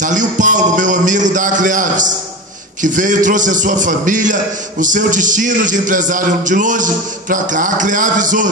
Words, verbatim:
Está ali o Paulo, meu amigo da Acreaves, que veio, trouxe a sua família, o seu destino de empresário de longe para cá. Acreaves hoje